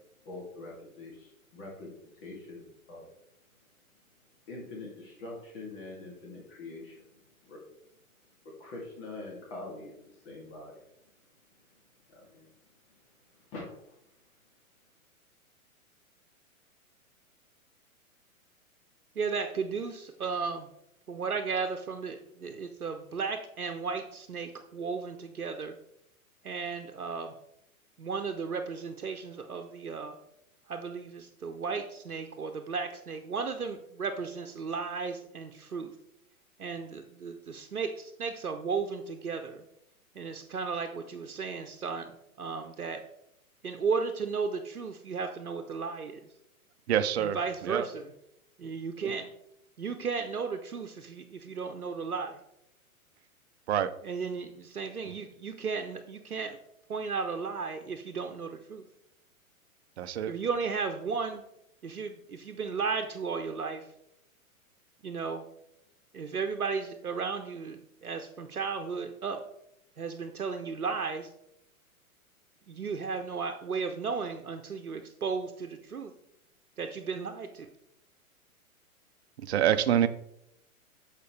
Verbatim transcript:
false replication, replication of infinite destruction and infinite creation. Where, where Krishna and Kali is the same body. Um, yeah, that caduce, uh, from what I gather from it, it's a black and white snake woven together, and uh, one of the representations of the, uh, I believe it's the white snake or the black snake, one of them represents lies and truth. And the, the, the snake, snakes are woven together. And it's kind of like what you were saying, son, um, that in order to know the truth, you have to know what the lie is. Yes, sir. And vice versa. Yep. You, you can't you can't know the truth if you if you don't know the lie. Right. And then the same thing, you you can't you can't point out a lie if you don't know the truth. That's it. If you only have one, if you if you've been lied to all your life, you know, if everybody's around you, as from childhood up, has been telling you lies, you have no way of knowing until you're exposed to the truth that you've been lied to. It's an excellent